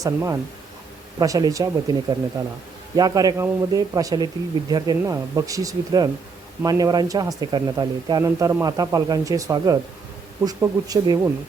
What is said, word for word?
सन्मान प्रशालेच्या वतीने करण्यात आला। या कार्यक्रमामध्ये प्रशालेतील विद्यार्थ्यांना बक्षीस वितरण मान्यवरांच्या हस्ते करण्यात आले। त्यानंतर माता पालकांचे स्वागत पुष्पगुच्छ देऊन